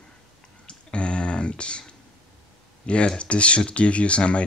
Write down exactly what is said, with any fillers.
And yeah, this should give you some